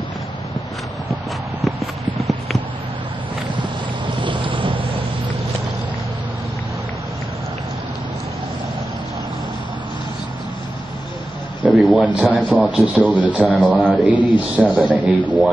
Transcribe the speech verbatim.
That'll be one time fault just over the time allowed, eighty-seven eight one.